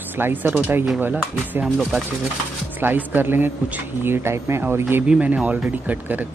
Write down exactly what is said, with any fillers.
Slicer होता है ये वाला, इसे हम लोग अच्छे से स्लाइस कर लेंगे कुछ ये टाइप में। और ये भी मैंने ऑलरेडी कट कर